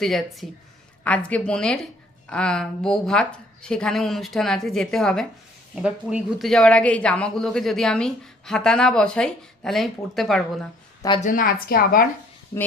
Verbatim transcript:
ঘুরতে যাচ্ছি। আজকে বোনের বউ ভাত, সেখানে অনুষ্ঠান আছে, যেতে হবে। এবার পুরী ঘুরতে যাওয়ার আগে এই জামাগুলোকে যদি আমি হাতা না বসাই তাহলে আমি পরতে পারবো না। তার জন্য আজকে আবার